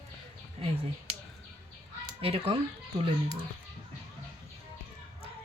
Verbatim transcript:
এই যে এরকম তুলে নিব।